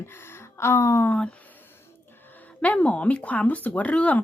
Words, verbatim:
เอ่อแม่หมอมีความรู้สึกว่าเรื่อง